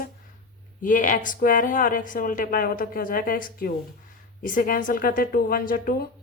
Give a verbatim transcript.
ये x square है और एक्स से मल्टीप्लाई हो तो क्या हो जाएगा एक्स क्यूब। इसे कैंसिल करते, टू वन जो टू,